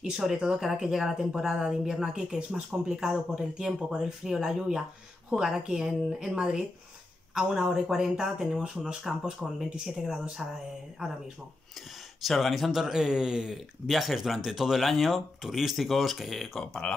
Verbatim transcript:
y sobre todo que ahora que llega la temporada de invierno aquí, que es más complicado por el tiempo, por el frío, la lluvia, jugar aquí en, en Madrid, a una hora y cuarenta tenemos unos campos con veintisiete grados ahora mismo. Se organizan eh, viajes durante todo el año, turísticos, que para la